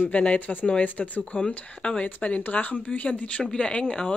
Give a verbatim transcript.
wenn da jetzt was Neues dazu kommt. Aber jetzt bei den Drachenbüchern sieht es schon wieder eng aus.